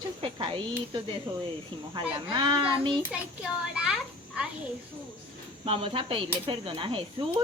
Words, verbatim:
Muchos pescaditos, de eso decimos a la mami. Hay que orar a Jesús. Vamos a pedirle perdón a Jesús.